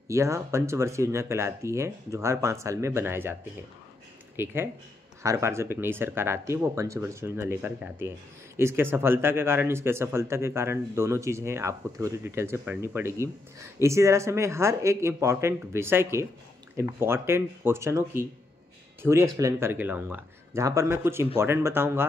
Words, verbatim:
यह पंचवर्षीय योजना कहलाती है जो हर पाँच साल में बनाए जाते हैं। ठीक है, हर बार जब एक नई सरकार आती है वो पंचवर्षीय योजना लेकर के आती है। इसके सफलता के कारण इसके सफलता के कारण दोनों चीज़ें हैं, आपको थ्योरी डिटेल से पढ़नी पड़ेगी। इसी तरह से मैं हर एक इम्पॉर्टेंट विषय के इम्पॉर्टेंट क्वेश्चनों की थ्योरी एक्सप्लेन करके लाऊंगा, जहाँ पर मैं कुछ इंपॉर्टेंट बताऊंगा